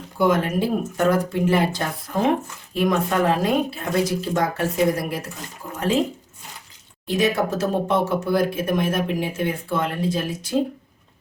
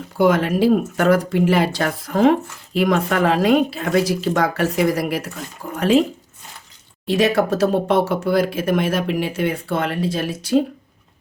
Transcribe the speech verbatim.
కలుపుకోవాలండి. తర్వాత పిండిలో యాడ్ చేస్తాము. ఈ మసాలాని క్యాబేజీకి బాగా కలిసే విధంగా అయితే కలుపుకోవాలి. ఇదే కప్పుతో ముప్పావు కప్పు వరకు అయితే మైదా పిండి అయితే వేసుకోవాలండి జల్లిచ్చి.